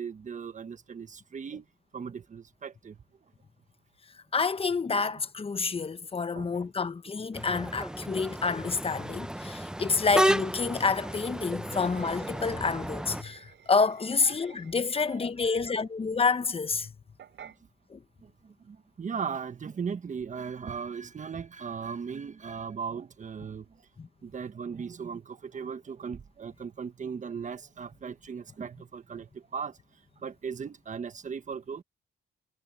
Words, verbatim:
the understand history from a different perspective. I think that's crucial for a more complete and accurate understanding. It's like looking at a painting from multiple angles. Uh, you see different details and nuances. Yeah, definitely. I uh, it's not like uh, me uh, about uh, that one be so uncomfortable to con- uh, confronting the less uh, flattering aspect of our collective past, but isn't uh, necessary for growth.